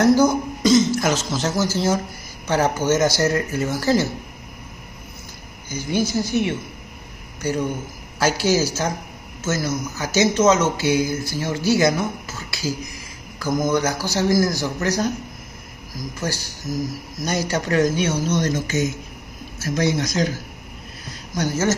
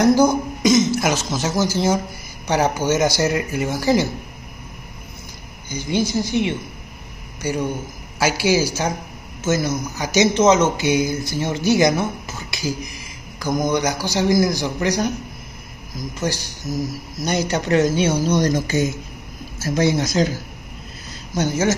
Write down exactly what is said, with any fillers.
a los consejos del Señor para poder hacer el Evangelio. Es bien sencillo, pero hay que estar, bueno, atento a lo que el Señor diga, ¿no? Porque como las cosas vienen de sorpresa, pues nadie está prevenido, ¿no?, de lo que vayan a hacer. Bueno, yo les